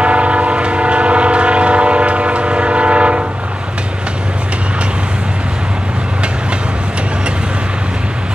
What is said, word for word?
(no speech)